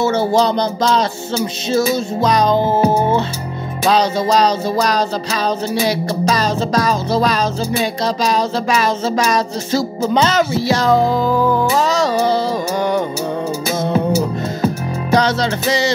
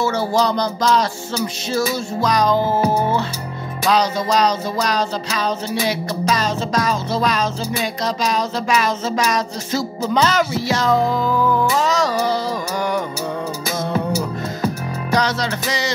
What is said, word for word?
Go to Walmart, buy some shoes, wow. Wowza, wowza, wowza, powza, nicka, bowza, bowza, wowza, nicka, bowza, bowza, bowza, Super Mario. Oh, oh, oh, oh, oh. Cause of the fish.